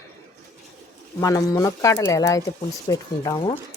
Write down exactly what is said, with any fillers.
మనం మునక్కాడలు ఎలా అయితే పులుసు పెట్టుకుంటామో